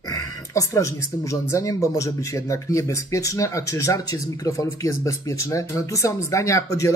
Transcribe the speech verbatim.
ostrożnie z tym urządzeniem, bo może być jednak niebezpieczne. A czy żarcie z mikrofalówki jest bezpieczne? No, tu są zdania podzielone.